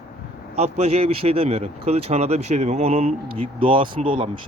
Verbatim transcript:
Atmaca'ya bir şey demiyorum. Kılıçhan'a da bir şey demiyorum. Onun doğasında olan bir şey.